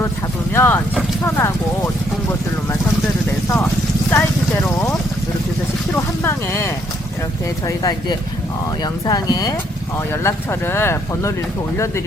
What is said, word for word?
잡으면 신선하고 좋은 것들로만 선별을 해서 사이즈대로 이렇게 해서 십 킬로그램 한 방에 이렇게 저희가 이제 어, 영상에 어, 연락처를 번호를 이렇게 올려드리고